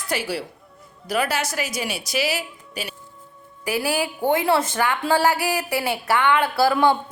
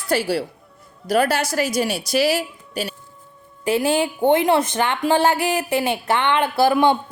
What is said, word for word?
થઈ ગયો. દ્રઢ આશ્રય જેને છે તેને તેને કોઈનો શ્રાપ ન લાગે, તેને કાળ કર્મ